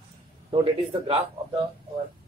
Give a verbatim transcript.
Now that is the graph of the our